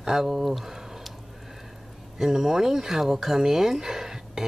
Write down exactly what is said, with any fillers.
I will, in the morning, I will come in